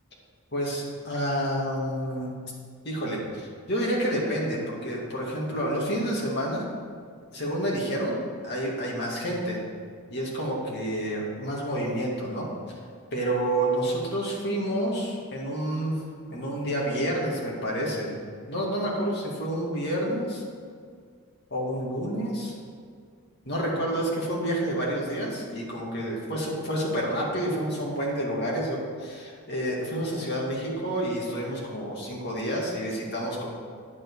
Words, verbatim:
Pues, am, híjole, yo diría que depende, porque, por ejemplo, los fines de semana, según me dijeron, hay, hay más gente y es como que más movimiento, ¿no? Pero nosotros fuimos en un, en un día viernes, me parece. No, no me acuerdo si fue un viernes o un lunes. No recuerdo, es que fue un viaje de varios días y como que fue, su- fue súper rápido y fuimos a un buen de lugares. Yo, eh, fuimos a Ciudad de México y estuvimos como cinco días y visitamos